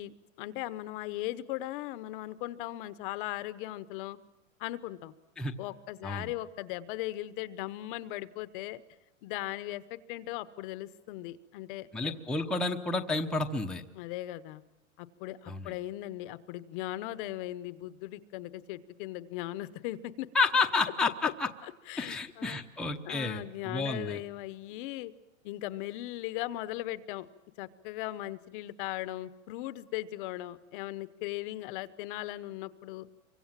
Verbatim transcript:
అంటే మనం ఆ ఏజ్ కూడా మనం అనుకుంటాం మనం చాలా ఆరోగ్యవంతులం అనుకుంటాం. ఒక్కసారి అవును. ఒక్క దెబ్బ తగిలితే డమ్మని పడిపోతే దాని ఎఫెక్ట్ ఏంటో అప్పుడు తెలుస్తుంది. అంటే మళ్ళీ కోలుకోవడానికి కూడా టైం పడుతుంది. అదే గదా! అప్పుడు అవునండి. అప్పుడయిందండి. అప్పుడు జ్ఞానోదయం అయింది. బుద్ధుడికి కనుక చెట్టు కింద జ్ఞానోదయం అయినట్టు. ఆ! ఆ! ఓకే. బావుంది. జ్ఞానోదయం అయ్యి, ఇంక మెల్లిగా మొదలుపెట్టాం. చక్కగా మంచినీళ్ళు తాగడం, ఫ్రూట్స్ తెచ్చుకోవడం, ఏమన్నా క్రేవింగ్ అలా తినాలని ఉన్నప్పుడు